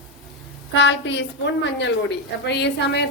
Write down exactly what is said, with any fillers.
കാൽ ടീസ്പൂൺ മഞ്ഞൾപ്പൊടി. അപ്പൊ ഈ സമയത്ത്